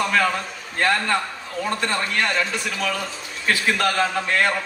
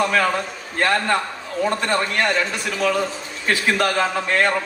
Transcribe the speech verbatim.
സമയമാണ്. ഞാൻ ഓണത്തിന് ഇറങ്ങിയ രണ്ട് സിനിമകൾ കിഷ്കിന്ദ കാണണം, മേയർ